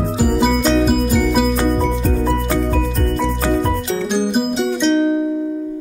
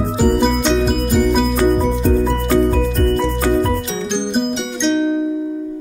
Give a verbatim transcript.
(no speech)